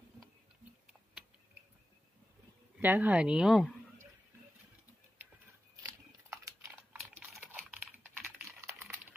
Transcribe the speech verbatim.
क्या खा रही हो?